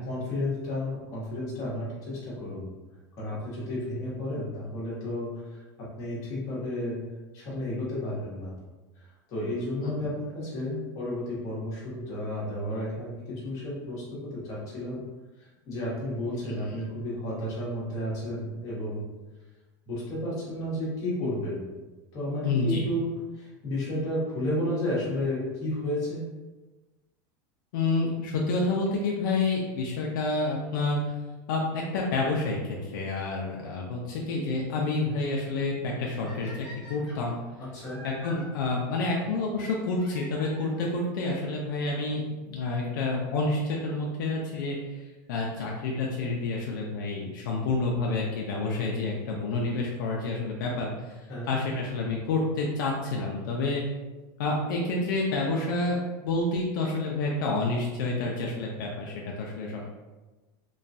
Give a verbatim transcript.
কনফিডেন্সটা কনফিডেন্সটা আনার চেষ্টা করুন। কারণ আপনি যদি ভেঙে পড়েন তাহলে তো আপনি ঠিকভাবে সামনে এগোতে পারবেন না। তো এইজন্য হুম, আমি আপনার কাছে পরবর্তী পরামর্শ যা দেওয়ার আগে আমি কিছু বিষয়ে প্রশ্ন করতে চাচ্ছিলাম। যে আপনি বলছেন আপনি খুবই হতাশার মধ্যে আছেন এবং বুঝতে পারছেন না যে কি করবেন। তো আমাকে হুম, কি জি। একটু বিষয়টা খুলে বলা যায় আসলে কি হয়েছে? উম সত্যি কথা বলতে কি ভাই, বিষয়টা আপনার আপ একটা ব্যবসায়িক ক্ষেত্রে। আর আ হচ্ছে কি যে আমি ভাই আসলে একটা সরকারি চাকরি করতাম। আচ্ছা, এখন আ মানে এখনো অবশ্য করছি। তবে করতে, করতে আসলে ভাই আমি আ একটা অনিশ্চয়তার মধ্যে আছি যে আ চাকরিটা ছেড়ে দিয়ে আসলে ভাই সম্পূর্ণভাবে আরকি ব্যবসায় যে একটা মনোনিবেশ করার যে আসলে ব্যাপার, হ্যাঁ, আ সেটা আসলে আমি করতে চাচ্ছিলাম। তবে আ এক্ষেত্রে ব্যবসা বলতেই তো আসলে ভাই একটা অনিশ্চয়তার যে আসলে ব্যাপার, সেটা তো আসলে সব